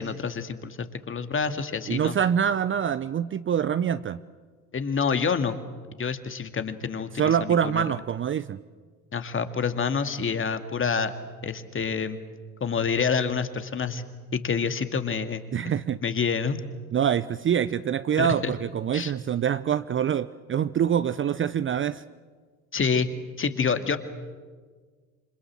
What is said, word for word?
en otras es impulsarte con los brazos y así, ¿No ¿no? usas nada, nada, ningún tipo de herramienta? Eh, no, yo no. Yo específicamente no Solo utilizo a puras ninguna manos, herramienta. como dicen. Ajá, puras manos y a pura, este, como dirían algunas personas, y que Diosito me, me guíe, ¿no? No, ahí pues sí, hay que tener cuidado porque como dicen, son de esas cosas que solo es un truco que solo se hace una vez. Sí, sí, digo, yo